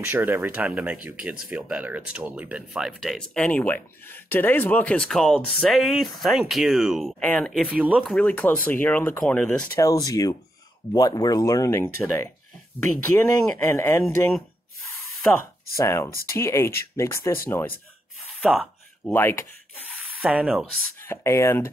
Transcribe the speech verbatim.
shirt every time to make you kids feel better. It's totally been five days. Anyway, today's book is called Say Thank You. And if you look really closely here on the corner, this tells you what we're learning today. Beginning and ending th sounds. T H makes this noise. Th, like Thanos. And